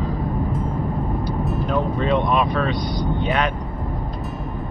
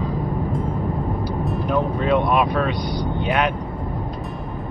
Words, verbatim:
No real offers yet.